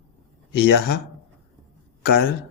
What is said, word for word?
यह कर